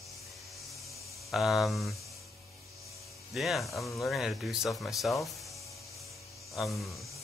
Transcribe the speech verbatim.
Um, yeah, I'm learning how to do stuff myself. I'm